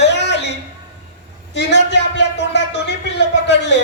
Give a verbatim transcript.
आली, तिनं ते आपल्या तोंडात दोन्ही पिल्ल पकडले